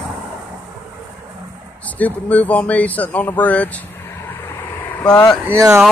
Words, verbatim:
Stupid move on me, sitting on the bridge. But, you know.